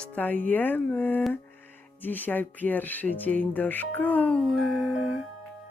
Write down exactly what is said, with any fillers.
Wstajemy. Dzisiaj pierwszy dzień do szkoły.